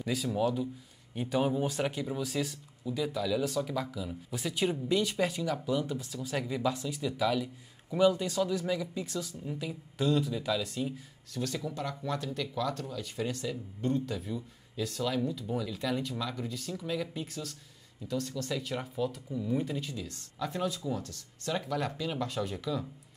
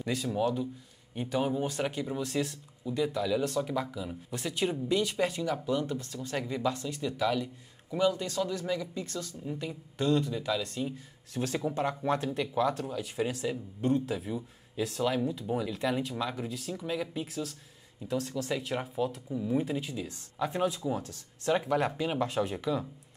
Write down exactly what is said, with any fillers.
nesse modo. Então eu vou mostrar aqui para vocês o detalhe. Olha só que bacana. Você tira bem de pertinho da planta, você consegue ver bastante detalhe. Como ela tem só dois megapixels, não tem tanto detalhe assim. Se você comparar com a trinta e quatro, a diferença é bruta, viu? Esse celular é muito bom, ele tem a lente macro de cinco megapixels, então você consegue tirar foto com muita nitidez. Afinal de contas, será que vale a pena baixar o Gcam?